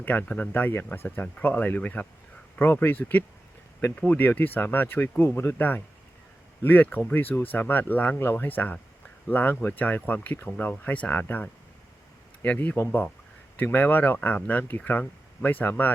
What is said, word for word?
การพนันได้อย่างอัศจรรย์เพราะอะไรรู้ไหมครับเพราะพระเยซูคริสต์เป็นผู้เดียวที่สามารถช่วยกู้มนุษย์ได้เลือดของพระเยซูสามารถล้างเราให้สะอาดล้างหัวใจความคิดของเราให้สะอาดได้อย่างที่ผมบอกถึงแม้ว่าเราอาบน้ำกี่ครั้งไม่สามารถ